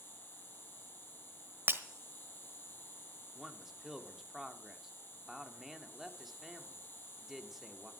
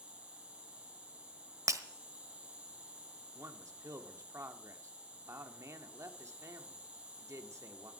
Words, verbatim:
One was Pilgrim's Progress, about a man that left his family and didn't say why.